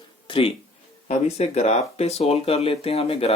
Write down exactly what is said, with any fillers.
Three. अब इसे graph पे सोल्व कर लेते हैं। हमें ग्राफ